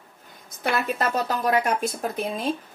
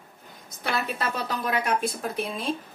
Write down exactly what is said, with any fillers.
Setelah kita potong korek api seperti ini,